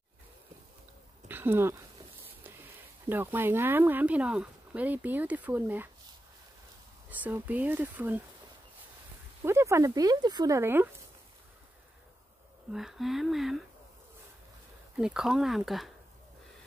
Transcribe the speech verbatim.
ดอกไม้งามงามพี่น้อง very beautiful แม่ so beautiful what is fun beautiful อะไรเนี่ยว้างามงามอันนี้คล้องน้ำกะ